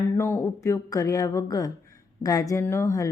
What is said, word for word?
ખાંડનો ઉપયોગ કર્યા વગર ગાજરનો હલવો